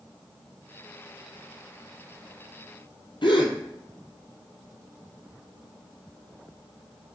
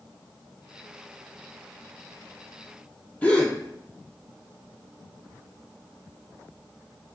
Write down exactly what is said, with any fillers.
(no speech)